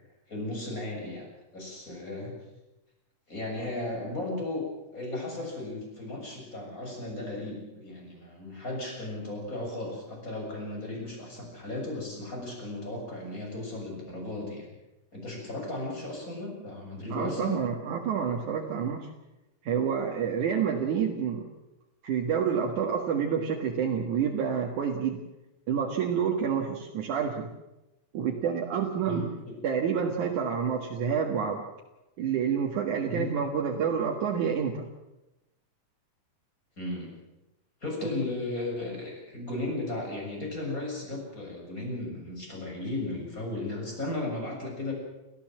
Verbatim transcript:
للنص نهائي يعني. بس آه، يعني هي برضو اللي حصل في ال- في الماتش بتاع ارسنال ده غريب يعني، ما ما حدش كان متوقعه خالص، حتى لو كان مدريد مش في احسن حالاته، بس ما حدش كان متوقع ان هي توصل للدرجات دي يعني. انت شو اتفرجت على الماتش اصلا ده بتاع مدريد اه وارسنال؟ طبعا، اه طبعا اتفرجت على الماتش. هو ريال مدريد في دوري الابطال اصلا بيبقى بشكل تاني ويبقى كويس جدا. الماتشين دول كان وحش مش عارف ليه. وبالتالي ارسنال أم- تقريبا سيطر على الماتش ذهاب وعوده. اللي- المفاجاه اللي كانت أم- موجوده في دوري الابطال هي انتر. أم. شفت ال- الجونين بتاع يعني ديكلان رايس جاب جونين مش طبيعيين من الفاول ده. استنى لما ابعت لك كده